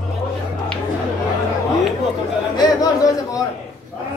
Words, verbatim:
E, nós dois agora.